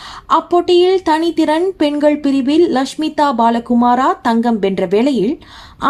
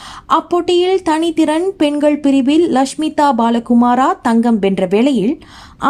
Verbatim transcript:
அப்போட்டியில் தனித்திறன் பெண்கள் பிரிவில் லஷ்மிதா பாலகுமாரா தங்கம் வென்ற வேளையில்